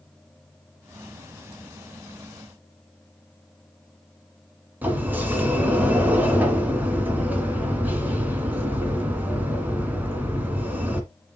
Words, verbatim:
(no speech)